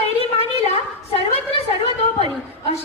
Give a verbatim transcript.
मानिला सर्वत्र सर्वतोपरी